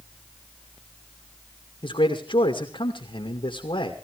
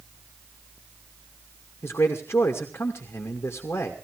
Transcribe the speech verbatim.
His greatest joys have come to him in this way.